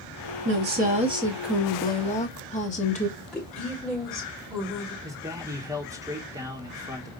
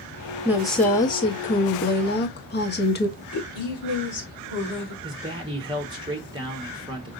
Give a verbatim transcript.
No, sir, said Colonel Blaylock, pausing to... Good evenings, or rather... With that, he held straight down in front of